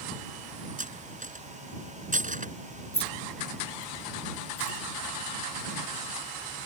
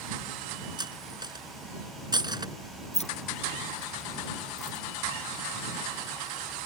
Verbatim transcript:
(no speech)